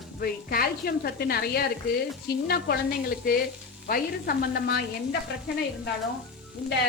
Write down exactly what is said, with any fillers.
Calcium சத்து நிறைய இருக்கு. சின்ன குழந்தைங்களுக்கு வயிறு சம்பந்தமா எந்த பிரச்சனை இருந்தாலும் இந்த